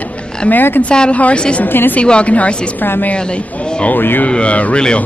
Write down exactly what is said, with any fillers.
American saddle horses and Tennessee walking horses primarily. Oh, you uh, really a